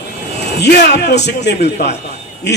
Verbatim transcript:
ये आपको सीखने मिलता है।